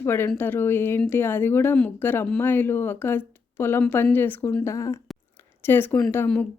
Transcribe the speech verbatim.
పడి ఉంటారు ఏంటి, అది కూడా ముగ్గురు అమ్మాయిలు ఒక పొలం పని చేసుకుంటా చేసుకుంటా ముగ్గు